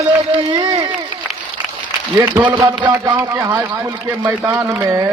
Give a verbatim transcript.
ये ढोलबत्ता गांव के हाई स्कूल के मैदान में